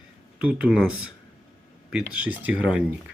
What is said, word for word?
Тут у нас під шестигранник